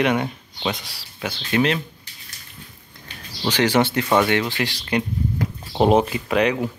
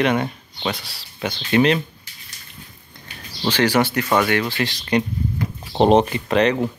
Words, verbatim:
né? Com essas peças aqui mesmo. Vocês, antes de fazer, vocês quem coloque prego